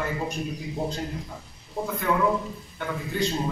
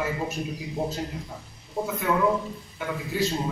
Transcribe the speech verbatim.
boxing του kickboxing και αυτά. Οπότε θεωρώ, κατά την κρίση μου